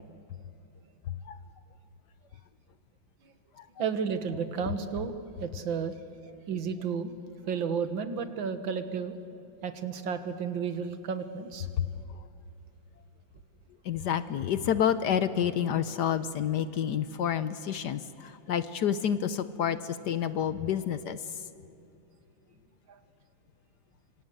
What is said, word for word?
Every little bit counts, though. It's uh, easy to feel overwhelmed, but uh, collective actions start with individual commitments. Exactly. It's about educating ourselves and making informed decisions, like choosing to support sustainable businesses.